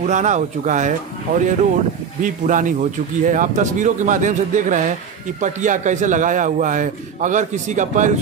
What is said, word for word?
पुराना हो चुका है और ये रोड भी पुरानी हो चुकी है। आप तस्वीरों के माध्यम से देख रहे हैं कि पटिया कैसे लगाया हुआ है। अगर किसी का पैर